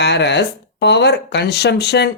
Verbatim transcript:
whereas power consumption